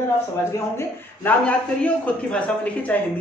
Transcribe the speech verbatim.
आप समझ गए होंगे। नाम याद करिए और खुद की भाषा में लिखिए, चाहे हिंदी